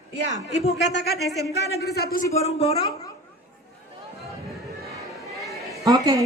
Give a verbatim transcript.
Ya, Ibu katakan S M K Negeri satu Siborong-Borong. Oke.